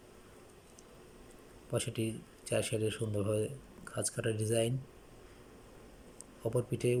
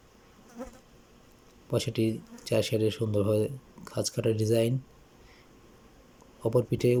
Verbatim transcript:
পয়সাটি চার সাইডে সুন্দরভাবে খাঁজ কাটা ডিজাইন। অপর পিঠে